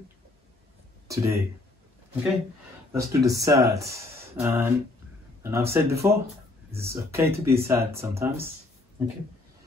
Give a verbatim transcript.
today. Okay, let's do the sad. And and I've said before, it's okay to be sad sometimes. Okay,